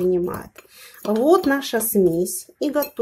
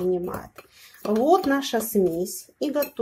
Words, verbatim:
принимает. Вот наша смесь и готова.